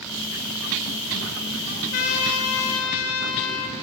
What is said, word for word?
(no speech)